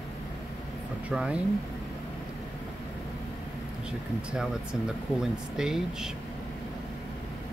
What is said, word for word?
for drying. As you can tell, it's in the cooling stage.